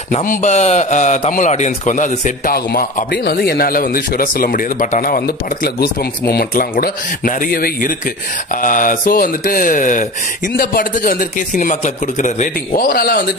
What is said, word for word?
நம்ம தமிழ் ஆடியன்ஸ்க்கு வந்து அது செட் ஆகுமா அப்படின்னு வந்து என்னால வந்து ஷூரா சொல்ல முடியாது. பட் ஆனா வந்து படத்துல கூஸ் பம்ப்ஸ் மூமெண்ட்லாம் கூட நிறையவே இருக்கு. சோ வந்துட்டு இந்த படத்துக்கு வந்து கே சினிமா கிளப் கொடுக்கிற ரேட்டிங் ஓவராலா வந்துட்டு